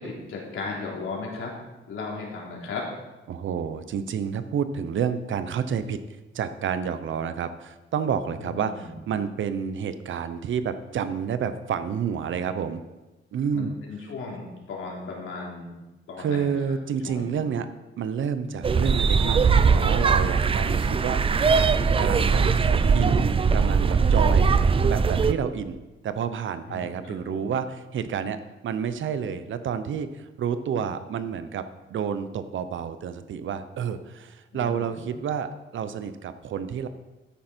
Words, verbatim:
จัดการหยอกล้อไหมครับเล่าให้ฟังหน่อยครับโอ้โฮจริงๆถ้าพูดถึงเรื่องการเข้าใจผิดจากการหยอกล้อนะครับต้องบอกเลยครับว่ามันเป็นเหตุการณ์ที่แบบจำได้แบบฝังหัวเลยครับผมอืม มันเป็นช่วงตอนประมาณตอนไหนคืออะครับจริงช่วงๆเรื่องเนี้ยมันเริ่มจากเรื่องเล็กๆมากเลยครับว่าเราอะตอนนั้นคิดว่าเอ่อกำลังแบบอินกำลังแบบจอยแบบแบบที่เราอินแต่พอผ่านไปอะครับถึงรู้ว่าเหตุการณ์เนี้ยมันไม่ใช่เลยแล้วตอนที่รู้ตัวมันเหมือนกับโดนตบเบาๆเตือนสติว่าเออเราเราคิดว่าเราสนิทกับคนที่เรา